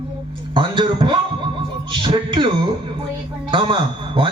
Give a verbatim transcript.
అంజూరపు చెట్లు